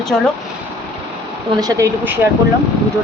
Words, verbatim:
চলো তোমাদের সাথে এইটুকু শেয়ার করলাম ভিডিও।